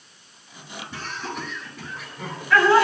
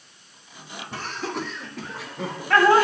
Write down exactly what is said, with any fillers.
(no speech)